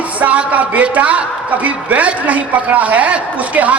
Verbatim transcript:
शाह का बेटा कभी बैट नहीं पकड़ा है, उसके हाथ